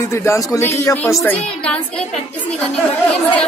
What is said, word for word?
Dance को लेके या फर्स्ट टाइम? डांस के लिए प्रैक्टिस नहीं करनी पड़ती है।